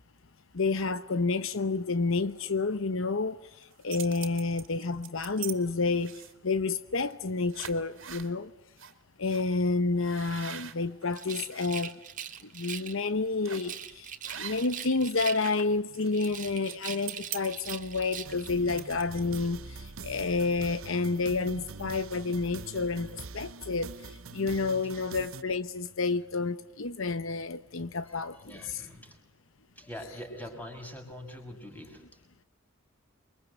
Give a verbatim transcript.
They have connection with the nature, you know. Uh, they have values. They they respect nature, you know, and uh, they practice uh, many many things that I'm feeling uh, identified some way because they like gardening uh, and they are inspired by the nature and respect it. You know, in other places they don't even uh, think about Yeah. this. Yeah, Ja- Japan is a country would you live?